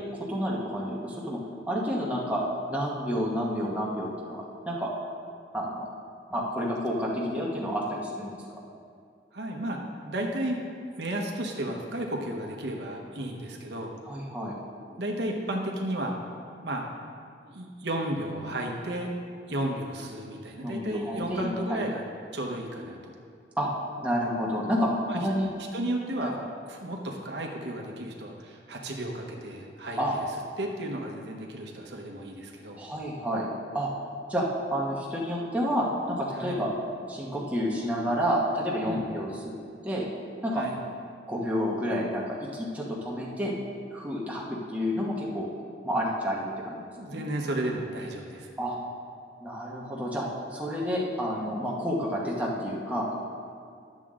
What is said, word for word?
異なる感じですか？それとも、ある程度なんか、何秒何秒何秒っていうのは、なんか、あの、ま、これが効果的だよっていうのはあったりするんですか？はい、まあ、だいたい目安としては深い呼吸ができればいいんですけど、はいはい。だいたい一般的には、まあ、いよんびょう吐いてよんびょう吸うみたいな、だい4たいよんカウン秒吐いて、はい。トぐらいがちょうどいいかなと。あ、なるほど。なんか、まあ、ひたまに人によっては、ふもっと深い呼吸ができる人ははちびょうかけて吐いあ、て吸ってっていうのが全然できる人はそれでもいいですけど。はいはい。あ、じゃあ、あの、人によっては、なんか例はい。えば、深呼吸しながら、例えば4うん。秒吸って、なんかはい。ごびょうぐらいなんか息ちょっと止めて、ふーって吐くっていうのも結構、ま、ありっちゃありって感じですかね？全然それでも大丈夫です。あ、なるほど。じゃあ、それで、あの、ま、効果が出たっていうか、